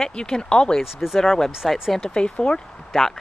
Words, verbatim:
You can always visit our website, santa fe ford dot com.